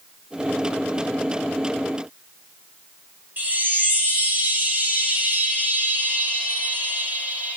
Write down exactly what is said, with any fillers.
(no speech)